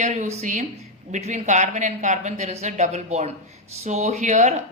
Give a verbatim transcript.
Here you see between carbon and carbon there is a double bond. So here